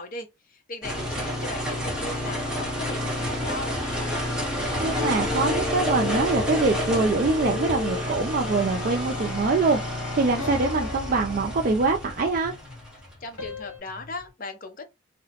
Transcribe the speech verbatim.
đi, việc này Nhưng mà khó nhất với mình á là cái việc vừa giữ liên lạc với đồng nghiệp cũ mà vừa làm quen môi trường mới luôn. Thì làm sao để mình cân bằng mà hổng có bị quá tải ha? Trong trường hợp đó đó, bạn cũng có